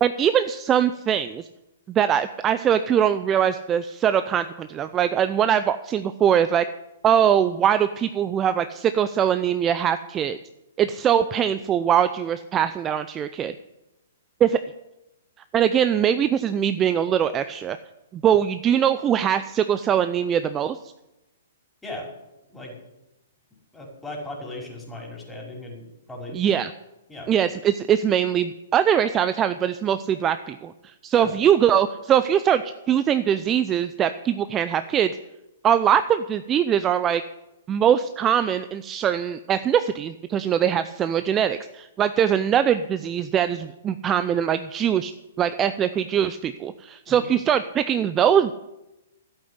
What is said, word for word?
And even some things that I I feel like people don't realize the subtle consequences of. Like, and one I've seen before is like, oh, why do people who have like sickle cell anemia have kids? It's so painful. Why would you risk passing that on to your kid? If it, and again, maybe this is me being a little extra, but you do know who has sickle cell anemia the most? Yeah, like a Black population is my understanding, and probably yeah. Yeah. yeah, it's, it's it's mainly other race habits have it, but it's mostly Black people. So if you go, so if you start choosing diseases that people can't have kids, a lot of diseases are like most common in certain ethnicities because you know they have similar genetics. Like there's another disease that is common in like Jewish, like ethnically Jewish people. So if you start picking those